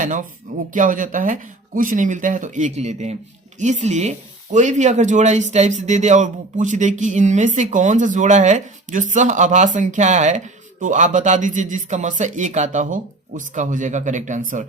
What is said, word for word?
है ना वो क्या हो जाता है, कुछ नहीं मिलता है तो एक लेते हैं। इसलिए कोई भी अगर जोड़ा इस टाइप से दे दे और पूछ दे कि इनमें से कौन सा जोड़ा है जो सह आभास संख्या है, तो आप बता दीजिए जिसका मतलब एक आता हो, उसका हो जाएगा करेक्ट आंसर।